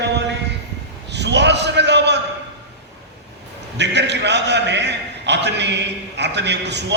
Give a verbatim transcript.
కావాలి, సువాసన కావాలి. దగ్గరికి రాగానే అతని అతని యొక్క సువా